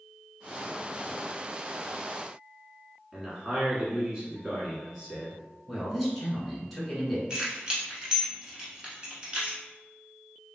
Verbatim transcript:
And the higher the duties of the guardian, I said. Well, this gentleman took it into